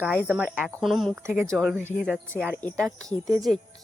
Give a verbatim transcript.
Guys আমার এখনও মুখ থেকে জল বেরিয়ে যাচ্ছে। আর এটা খেতে যে